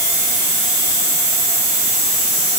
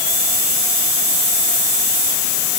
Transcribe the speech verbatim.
(no speech)